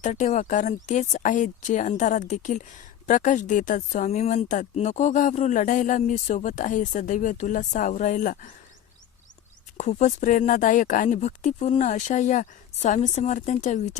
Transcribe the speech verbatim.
गुप्त ठेवा, कारण तेच आहेत जे अंधारात देखील प्रकाश देतात. स्वामी म्हणतात, नको घाबरू, लढायला मी सोबत आहे, सदैव तुला सावरायला. खूपच प्रेरणादायक आणि भक्तिपूर्ण अशा या स्वामी समर्थांच्या विचार